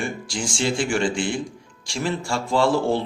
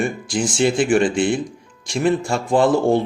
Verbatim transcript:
Cinsiyete göre değil, kimin takvalı olduğu